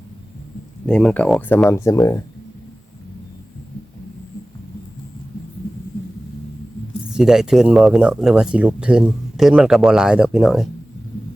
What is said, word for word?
นี่มันก็ออกสม่ำเสมอสิได้เทินบ่พี่น้องหรือว่าสิลุกเทินเทินมันก็บ่หลายดอกพี่น้องเอ้ย